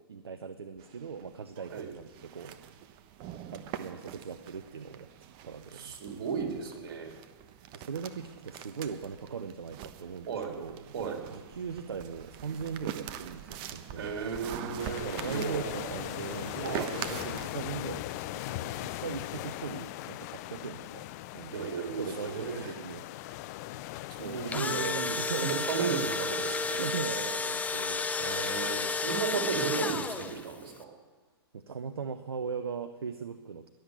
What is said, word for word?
引退されてるんですけど、まあ、家事代行でこう活動に手伝ってるっていうのをやったわけです。すごいですね。それだけ聞くとすごいお金かかるんじゃないかと思うんですけど、はいはい、時給自体もさんぜんえんぐらいでやってるんですよ。へー。たまたま母親が Facebook の